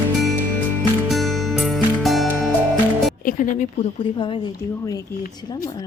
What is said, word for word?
এখানে আমি পুরোপুরিভাবে রেডিও হয়ে গিয়েছিলাম।